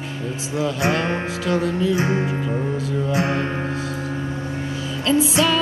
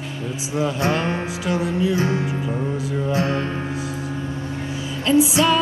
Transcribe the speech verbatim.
It's the house telling you to close your eyes. Inside